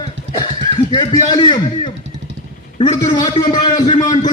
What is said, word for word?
K P ആലിയും ഇവിടുത്തെ ഒരു ward മെമ്പറായ ശ്രീമാൻ